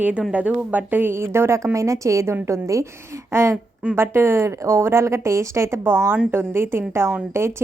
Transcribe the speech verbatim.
చేదు ఉండదు, బట్ ఇదో రకమైన చేదు ఉంటుంది. బట్ ఓవరాల్గా టేస్ట్ అయితే బాగుంటుంది తింటా ఉంటే.